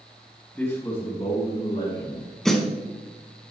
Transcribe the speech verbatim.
This was the golden legend.